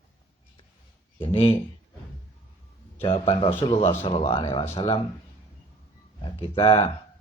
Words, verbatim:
Ini jawaban Rasulullah shallallahu alaihi wasallam. Nah, kita